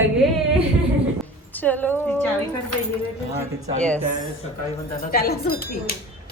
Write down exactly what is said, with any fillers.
चलो चावी पण पहिली. सकाळी पण त्याला